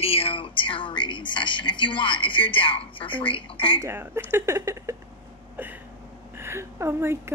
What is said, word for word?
video tarot reading session if you want, if you're down for free, okay? I'm down. Oh my God.